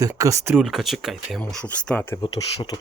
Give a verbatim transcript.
Де кастрюлька, чекайте, я мушу встати, бо то що тут